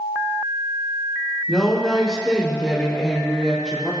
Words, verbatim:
No nice thing getting angry at your